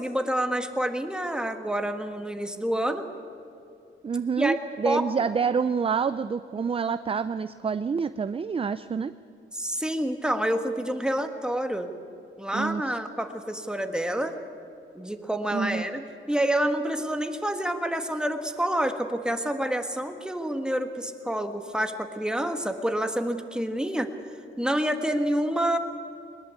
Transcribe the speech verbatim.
botar ela na escolinha agora no, no início do ano. Uhum. E aí, eles já deram um laudo do como ela estava na escolinha também, eu acho, né? Sim, então, aí eu fui pedir um relatório lá hum. na, com a professora dela, de como ela hum. era, e aí ela não precisou nem de fazer a avaliação neuropsicológica, porque essa avaliação que o neuropsicólogo faz com a criança, por ela ser muito pequenininha, não ia ter nenhuma